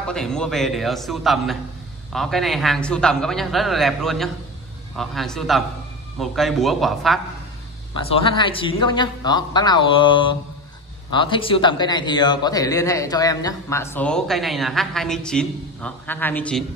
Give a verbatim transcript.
có thể mua về để sưu tầm này. Đó, cái này hàng sưu tầm các bác nhé, rất là đẹp luôn nhá. Đó, hàng sưu tầm, một cây búa của Pháp, mã số H hai chín các bác nhé. Đó, bác nào đó, thích sưu tầm cây này thì có thể liên hệ cho em nhé. Mã số cây này là H hai chín. Đó, H hai chín.